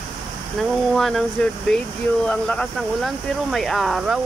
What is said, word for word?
Nangunguha ng short video. Ang lakas ng ulan pero may araw.